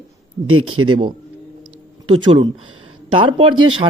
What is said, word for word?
দেখিয়ে দেব। তো চলুন, তারপর যে